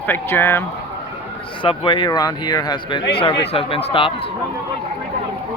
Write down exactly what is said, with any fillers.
Traffic jam. Subway around here has been service has been stopped.